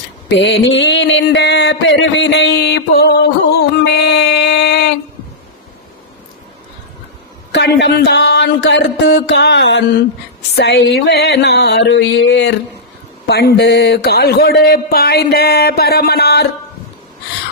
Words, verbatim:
பேணி நின்ற பெருவினை போகுமே கண்டம்தான் கருத்து கான் சைவனாருயிர் பண்டு கால்கொடு பாய்ந்த பரமனார்